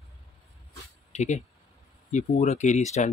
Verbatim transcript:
ठीक है, ये पूरा केरी स्टाइल